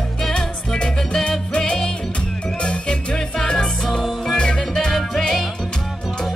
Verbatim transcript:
Yes, Lord, even the rain can purify my soul.